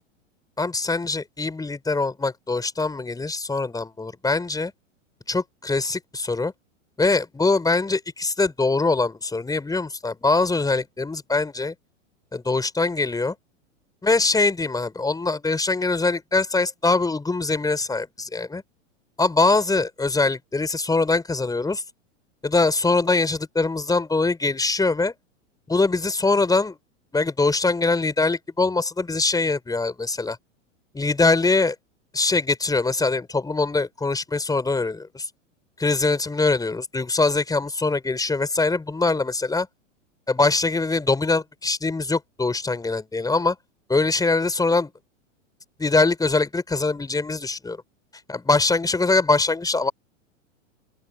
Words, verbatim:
Abi sence iyi bir lider olmak doğuştan mı gelir, sonradan mı olur? Bence bu çok klasik bir soru. Ve bu bence ikisi de doğru olan bir soru. Niye biliyor musun abi? Bazı özelliklerimiz bence e, doğuştan geliyor. Ve şey diyeyim abi, onunla doğuştan gelen özellikler sayesinde daha bir uygun bir zemine sahibiz yani. Ama bazı özellikleri ise sonradan kazanıyoruz. Ya da sonradan yaşadıklarımızdan dolayı gelişiyor ve bu da bizi sonradan belki doğuştan gelen liderlik gibi olmasa da bizi şey yapıyor abi mesela. Liderliğe şey getiriyor. Mesela diyelim toplum onda konuşmayı sonradan öğreniyoruz. Kriz yönetimini öğreniyoruz. Duygusal zekamız sonra gelişiyor vesaire. Bunlarla mesela e, baştaki dediğim dominant bir kişiliğimiz yok doğuştan gelen diyelim ama böyle şeylerde sonradan liderlik özellikleri kazanabileceğimizi düşünüyorum. Yani başlangıçta özellikle başlangıçta